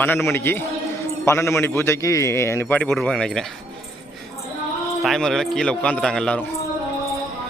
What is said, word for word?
பன்னெண்டு மணிக்கு பன்னெண்டு மணி பூஜைக்கு நிப்பாட்டி போட்டிருப்பாங்க நினைக்கிறேன். தாய்மார்களை கீழே உட்காந்துட்டாங்க எல்லோரும்.